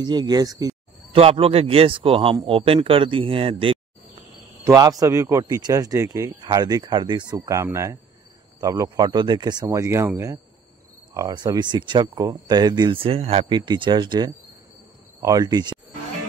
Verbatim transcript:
Gas की। तो आप लोग के गैस को हम ओपन कर दी हैं देख। तो आप सभी को टीचर्स डे के हार्दिक हार्दिक शुभकामनाएं। तो आप लोग फोटो देख के समझ गए होंगे और सभी शिक्षक को तहे दिल से happy teachers day all teacher.